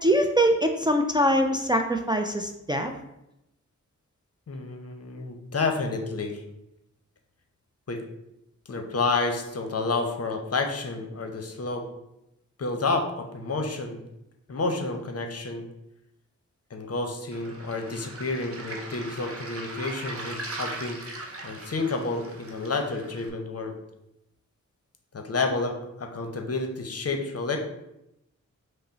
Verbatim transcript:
Do you think it sometimes sacrifices depth? Mm, definitely. Quick replies don't allow for reflection or the slow build up of emotion, emotional connection, and ghosting or disappearing when digital communication would have been unthinkable in a letter driven world. That level of accountability shapes rela-